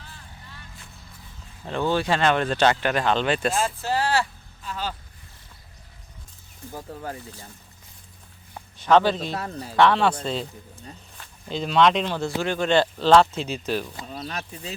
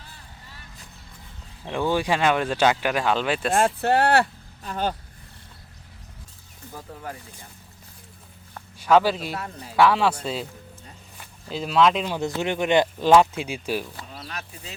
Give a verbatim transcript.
আর ওইখানে আবার যে ট্রাক্টরে হাল বাইতেছে। আচ্ছা আহো বোতল বাড়ি দিলাম। সাপের কি কান আছে? এই যে মাটির মধ্যে জোরে করে লাথি দিতে হবে। লাথি দেই